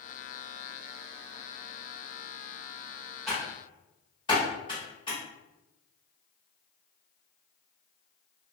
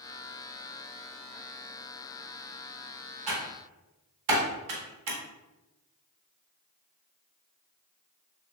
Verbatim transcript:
(no speech)